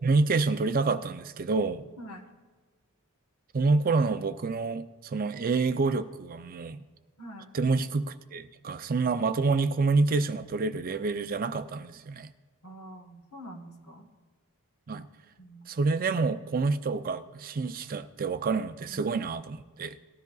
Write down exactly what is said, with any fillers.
コミュニケーション取りたかったんですけど、はい。その頃の僕のその英語力がもうとはい。ても低くて、なんかそんなまともにコミュニケーションが取れるレベルじゃなかったんですよね。ああ、そうなんですか。はい。うん。それでもこの人が紳士だってわかるのってすごいなと思って。